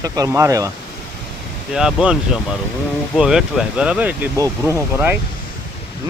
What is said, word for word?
ચક્કર મારેવા તે આ બંધ છે અમારું. હું ઊભો હેઠવાય બરાબર, એટલે બહુ ભ્રૂહો કરાય